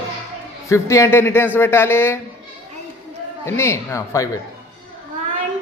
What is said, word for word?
Fifty అంటే ఎన్ని tense పెట్టాలి? ఎన్ని? ఫైవ్ పెట్టు.